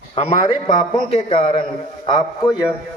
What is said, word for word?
हमारे पापों के कारण आपको यह